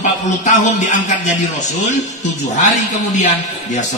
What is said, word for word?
empat puluh tahun diangkat jadi Rasul, tujuh hari kemudian dia